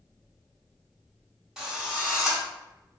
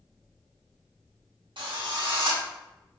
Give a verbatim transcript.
(no speech)